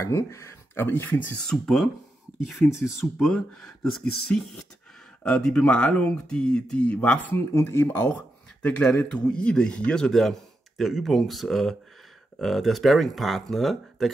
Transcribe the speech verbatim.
Aber ich finde sie super. Ich finde sie super. Das Gesicht, die Bemalung, die, die Waffen und eben auch der kleine Druide hier, also der, der Übungs-, äh, der Sparring-Partner, der